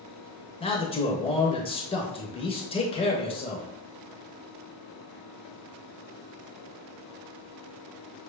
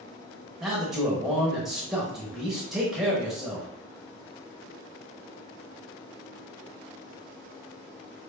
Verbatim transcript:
Now that you are warm and stuffed, you beast, take care of yourself.